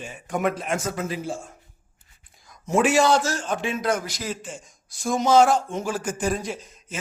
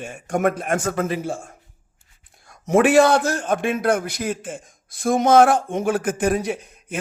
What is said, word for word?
கமெண்ட்ல ஆன்சர் பண்ணுறீங்களா? முடியாது அப்படின்ற விஷயத்தை சுமாராக உங்களுக்கு தெரிஞ்ச